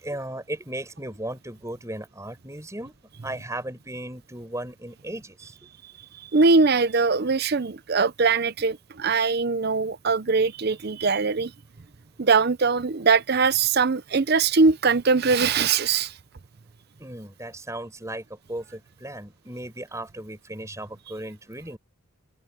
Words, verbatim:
Uh, it makes me want to go to an art museum. I haven't been to one in ages. Me neither. We should uh, plan a trip. I know a great little gallery downtown that has some interesting contemporary pieces. Mm, that sounds like a perfect plan. Maybe after we finish our current reading.